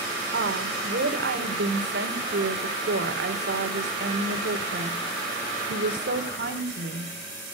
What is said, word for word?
Ah, would I had been sent here before I saw this amiable prince, who was so kind to me.